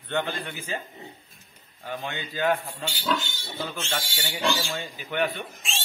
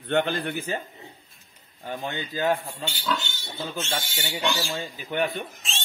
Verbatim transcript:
যোৱাকালি জগিছে মই এতিয়া আপোনাক আপোনালোকক দাঁত কেনেকৈ কাটে মই দেখুৱাই আছোঁ।